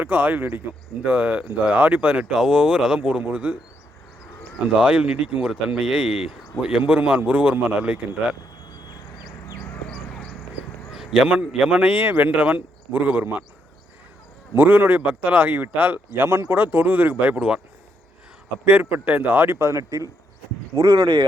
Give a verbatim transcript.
வரைக்கும் ஆயுள் நீடிக்கும். இந்த இந்த ஆடி பதினெட்டு அவ்வளோ ரதம் போடும்பொழுது அந்த ஆயுள் நீடிக்கும் ஒரு தன்மையை எம்பெருமான் முருகபெருமான் அருளிக்கின்றார். யமன் யமனையே வென்றவன் முருகபெருமான். முருகனுடைய பக்தனாகிவிட்டால் யமன் கூட தொடுவதற்கு பயப்படுவான். அப்பேற்பட்ட இந்த ஆடி பதினெட்டில் முருகனுடைய